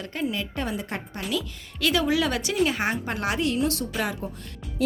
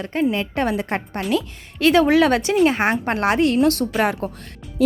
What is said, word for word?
இருக்க நெட்டை வந்து கட் பண்ணி இதை உள்ளே வச்சு நீங்கள் ஹேங் பண்ணலாம். அது இன்னும் சூப்பராக இருக்கும்.